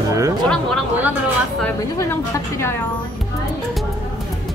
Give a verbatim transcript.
뭐랑 뭐랑 뭐가 들어갔어요? 메뉴 설명 부탁드려요.